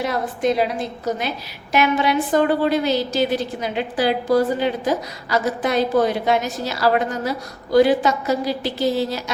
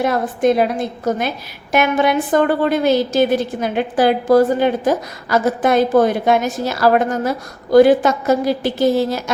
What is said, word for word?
ഒരവസ്ഥയിലാണ് നിൽക്കുന്നത്. ടെമ്പറൻസോട് കൂടി wait ചെയ്തിരിക്കുന്നുണ്ട്. Third പേഴ്സൻ്റെ അടുത്ത് അകത്തായി പോയിരുന്നു. കാരണം വെച്ച് കഴിഞ്ഞാൽ അവിടെ നിന്ന് ഒരു തക്കം കിട്ടിക്കഴിഞ്ഞാൽ